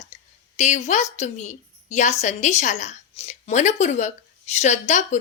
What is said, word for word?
तेव्हाच तुम्ही या संदेशाला मनपूर्वक, श्रद्धापूर्वक